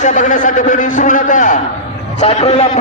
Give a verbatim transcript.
बघण्यासाठी कोणी विसरू नका. साठवला